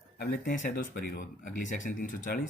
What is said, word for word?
अब लेते हैं सैद्धांतिक परिरोध। अगली सेक्शन तीन सौ चालीस